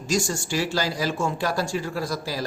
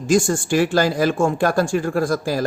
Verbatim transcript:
this straight line L को हम क्या कंसीडर कर सकते हैं,